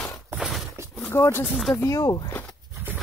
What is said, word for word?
Gorgeous is the view.